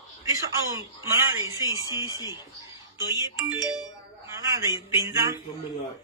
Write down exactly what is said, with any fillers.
你说哦，麻辣的是西西，多一麻辣的饼子。